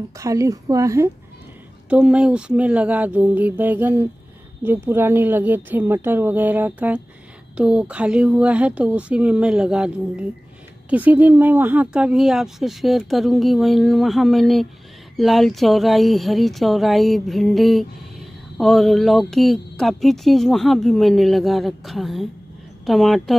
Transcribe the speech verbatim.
खाली हुआ है तो मैं उसमें लगा दूंगी। बैगन जो पुराने लगे थे मटर वगैरह का तो खाली हुआ है तो उसी में मैं लगा दूंगी। किसी दिन मैं वहाँ का भी आपसे शेयर करूंगी। वहाँ मैंने लाल चौराई, हरी चौराई, भिंडी और लौकी काफ़ी चीज़ वहाँ भी मैंने लगा रखा है, टमाटर।